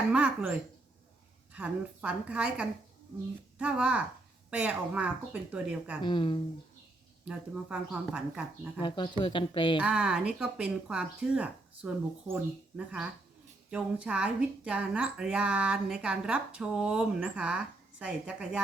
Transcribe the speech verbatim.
กันมากเลยขันฝันคล้ายกันถ้าว่าแปลออกมาก็เป็นตัวเดียวกันเราจะมาฟังความฝันกันนะคะแล้วก็ช่วยกันแปลอ่านี่ก็เป็นความเชื่อส่วนบุคคลนะคะจงใช้วิจารณญาณในการรับชมนะคะใส่จักรยาน